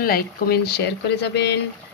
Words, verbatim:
Like comment share করে যাবেন।